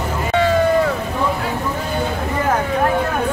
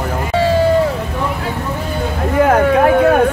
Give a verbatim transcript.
Ja, kijk eens.